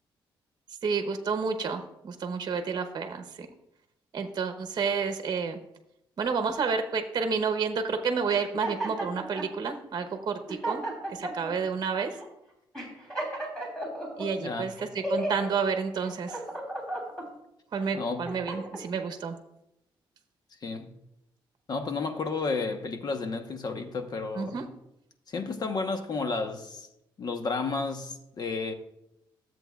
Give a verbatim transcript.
Sí, gustó mucho, gustó mucho Betty la Fea, sí. Entonces, eh, bueno, vamos a ver qué termino viendo. Creo que me voy a ir más bien como por una película, algo cortico, que se acabe de una vez. Y allí pues te Ya. estoy contando a ver entonces cuál me, cuál me No, vi, si me gustó. sí. No, pues no me acuerdo de películas de Netflix ahorita, Ujú. pero siempre están buenas como las, los dramas. eh,